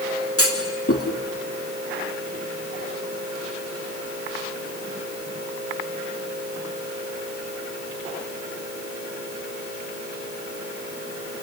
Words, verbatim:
(no speech)